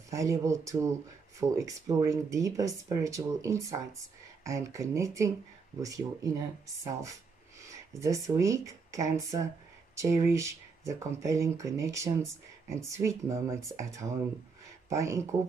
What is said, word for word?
valuable tool for exploring deeper spiritual insights and connecting with your inner self. This week, Cancer, cherish the compelling connections and sweet moments at home by incorporating